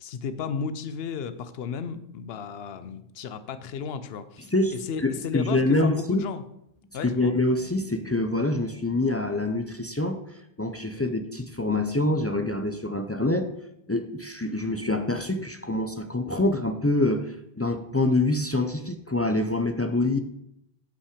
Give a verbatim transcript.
Si t'es pas motivé euh, par toi-même, bah, t'iras pas très loin, tu vois. Tu sais, Et ce c'est que ce c'est que j'ai l'erreur que aimé font beaucoup de aussi gens. ce Ouais, que j'ai aimé dis-moi. aussi, c'est que voilà, je me suis mis à la nutrition, donc j'ai fait des petites formations, j'ai regardé sur internet et je suis je me suis aperçu que je commence à comprendre un peu, heu, d'un point de vue scientifique quoi, les voies métaboliques